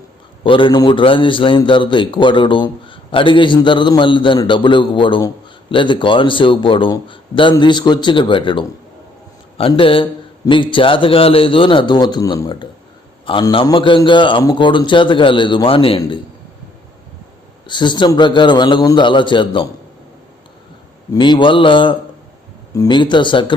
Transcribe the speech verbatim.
ఓ రెండు మూడు ట్రాన్సాక్షన్ అయిన తర్వాత ఎక్కువ అడగడం, అడిగేసిన తర్వాత మళ్ళీ దానికి డబ్బులు ఇవ్వకపోవడం, లేదా కాయిన్స్ ఇవ్వకపోవడం, దాన్ని తీసుకొచ్చి ఇక్కడ పెట్టడం. అంటే మీకు చేత కాలేదు అని అర్థమవుతుందన్నమాట. ఆ నమ్మకంగా అమ్ముకోవడం చేత కాలేదు, మానేయండి. సిస్టమ్ ప్రకారం వెళ్ళకముందు అలా చేద్దాం. మీ వల్ల మిగతా సక్రమ